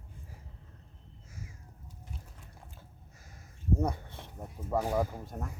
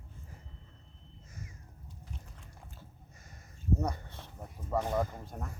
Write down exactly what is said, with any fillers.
না বাংলা কমছে না।